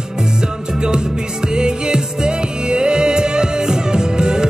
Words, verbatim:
'cause I'm gonna be staying, staying.